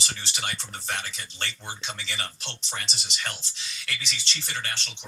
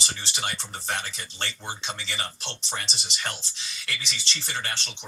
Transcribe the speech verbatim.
Also news tonight from the Vatican, late word coming in on Pope Francis's health. A B C's chief international correspondent